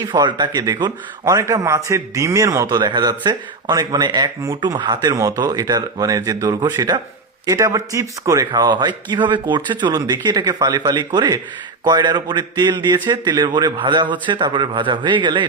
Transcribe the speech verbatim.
এই ফলটাকে দেখুন অনেকটা মাছের ডিমের মতো দেখা যাচ্ছে, অনেক মানে এক মুঠুম হাতের মতো এটার মানে যে দৈর্ঘ্য সেটা। এটা আবার চিপস করে খাওয়া হয়। কিভাবে করছে চলুন দেখি। এটাকে ফালি ফালি করে কয়লার উপরে তেল দিয়েছে, তেলের উপরে ভাজা হচ্ছে, তারপরে ভাজা হয়ে গেলে